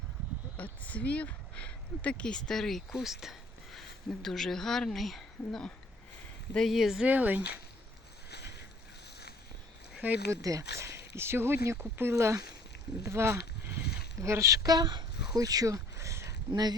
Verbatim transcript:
Оцвів. Ну, такий старий куст, не дуже гарний, але дає зелень. Хай буде. І сьогодні купила два горшка, хочу на